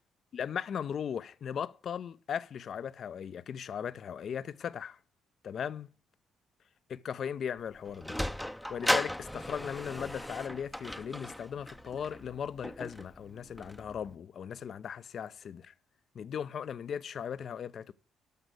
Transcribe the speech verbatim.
لما احنا نروح نبطل قفل شعابات هوائيه، اكيد الشعابات الهوائيه هتتفتح. تمام. الكافيين بيعمل الحوار ده، ولذلك استخرجنا منه الماده الفعاله اللي هي الثيوفيلين، بنستخدمها في الطوارئ لمرضى الازمه او الناس اللي عندها ربو او الناس اللي عندها حساسيه على الصدر. نديهم حقنه من ديت الشعابات الهوائيه بتاعتهم.